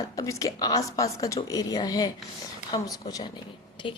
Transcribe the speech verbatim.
अब इसके आसपास का जो एरिया है हम उसको जानेंगे। ठीक